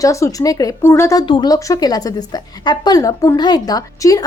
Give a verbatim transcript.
च्या सूचनेकडे पूर्णतः दुर्लक्ष केल्याचं दिसतंय. ऍपलनं पुन्हा एकदा चीन